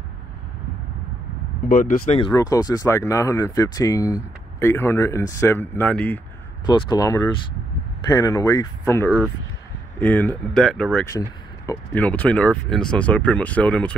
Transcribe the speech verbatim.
But this thing is real close. It's like nine hundred fifteen, eight hundred ninety plus kilometers panning away from the Earth in that direction. You know, between the Earth and the sun. So they pretty much sailed in between.